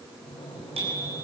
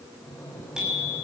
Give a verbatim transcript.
(no speech)